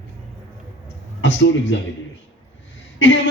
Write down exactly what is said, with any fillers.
አስተውሉ እግዚአብሔር ልጆች። ይሄ